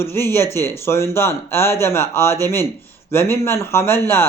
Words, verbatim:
zürriyeti soyundan Adem'e Adem'in ve mimmen hamelna